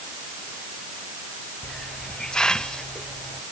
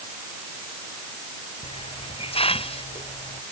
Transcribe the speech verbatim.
(no speech)